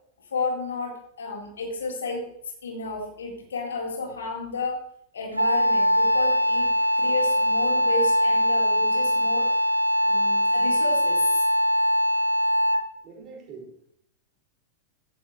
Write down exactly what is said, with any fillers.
for not um, exercise enough. It can also harm the environment because it creates more waste and uh, uses more um, resources. Definitely.